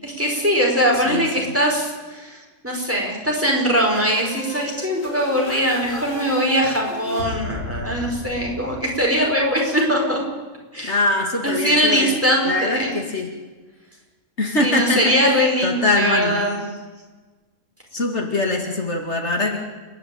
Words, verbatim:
Es que sí, o sea, Sí, ponele que sí. estás, no sé, estás en Roma y decís, "Ay, estoy un poco aburrida, mejor me voy a Japón, o no sé, como que estaría re bueno. Ah, súper Así bien, en un súper bien. La verdad es que instante. sí. Sí, no, sería re lindo, Total, la bueno. verdad. Súper piola ese superpoder, la verdad.